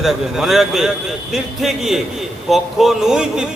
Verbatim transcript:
রাখবে, মনে রাখবে তীর্থে গিয়ে কখনোই